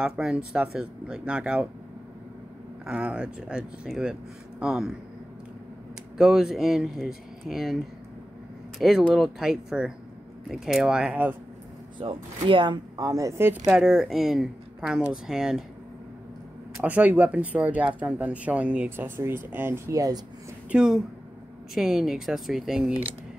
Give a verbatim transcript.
software and stuff is like knockout. Uh, I, just, I just think of it. Um, goes in his hand. It is a little tight for the K O I have. So yeah, um, it fits better in Primal's hand. I'll show you weapon storage after I'm done showing the accessories, and he has two chain accessory thingies.